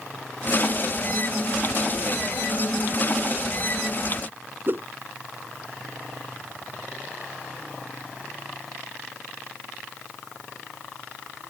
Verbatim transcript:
(no speech)